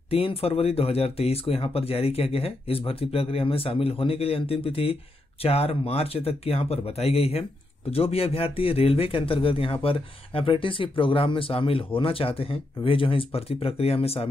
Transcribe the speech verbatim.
तीन फरवरी दो हजार तेईस को यहाँ पर जारी किया गया है। इस भर्ती प्रक्रिया में शामिल होने के लिए अंतिम तिथि चार मार्च तक की यहाँ पर बताई गई है। तो जो भी अभ्यर्थी रेलवे के अंतर्गत यहाँ पर अप्रेंटिसशिप प्रोग्राम में शामिल होना चाहते हैं वे जो है इस भर्ती प्रक्रिया में शामिल